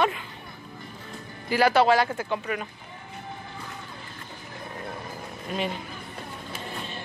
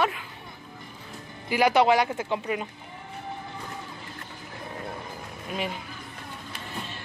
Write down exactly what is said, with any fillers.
Dile a tu abuela que te compre uno. Miren.